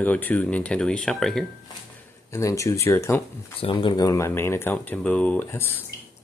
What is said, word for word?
Go to Nintendo eShop right here, and then choose your account. So I'm going to go to my main account, Timbo S.